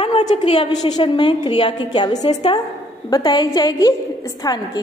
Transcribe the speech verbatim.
स्थानवाचक क्रिया विशेषण में क्रिया की क्या विशेषता बताई जाएगी? स्थान की।